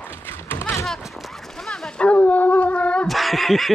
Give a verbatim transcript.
Come on, Huck. Come on, bud.